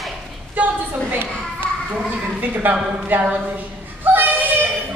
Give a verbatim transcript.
Don't disobey me. Don't even think about going to that audition.